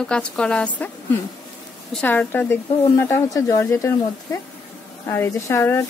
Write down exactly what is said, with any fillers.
কাজ করা আছে। হুম, সারাটা দেখবো। ওড়নাটা হচ্ছে জর্জেটের মধ্যে, আর এই যে সারাটা